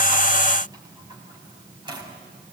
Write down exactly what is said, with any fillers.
(no speech)